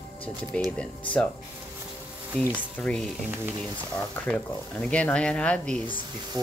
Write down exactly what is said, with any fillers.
to, to bathe in. So these three ingredients are critical. And again, I had had these before.